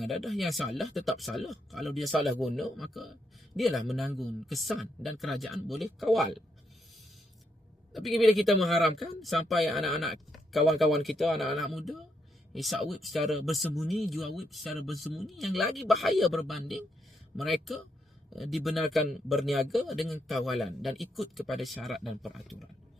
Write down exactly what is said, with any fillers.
Dadah yang salah tetap salah. Kalau dia salah guna, maka dialah menanggung kesan dan kerajaan boleh kawal. Tapi bila kita mengharamkan sampai anak-anak kawan-kawan kita, anak-anak muda hisap wib secara bersembunyi, jual wib secara bersembunyi, yang lagi bahaya berbanding mereka dibenarkan berniaga dengan kawalan dan ikut kepada syarat dan peraturan.